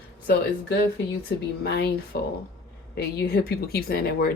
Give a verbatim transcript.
So it's good for you to be mindful. You hear people keep saying that word